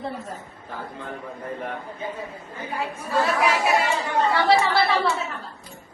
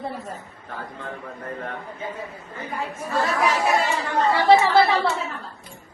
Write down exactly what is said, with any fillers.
ताजमहल बनायला